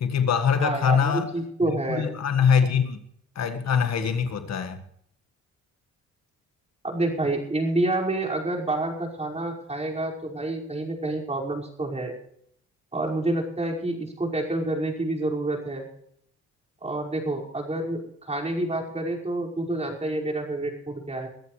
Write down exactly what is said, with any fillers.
क्योंकि बाहर का हाँ यार खाना ये चीज तो है। बिल्कुल अनहाइजीन अनहाइजीनिक होता है। अब देख भाई, इंडिया में अगर बाहर का खाना खाएगा तो भाई कहीं ना कहीं प्रॉब्लम्स तो है। और मुझे लगता है कि इसको टैकल करने की भी जरूरत है। और देखो, अगर खाने की बात करें तो तू तो जानता ही है मेरा फेवरेट फूड क्या है।